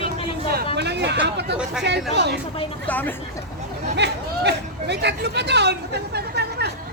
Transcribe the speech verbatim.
Walang yung apat ang cellphone. May tatlo pa doon.